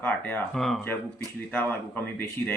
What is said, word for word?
ਘਾਟਿਆ ਜਾਂ ਕੋਈ ਪਿਛਲੀ ਤਾਵਾਂ ਕੋਈ ਕਮੀ ਪੇਸ਼ੀ ਰਹਿ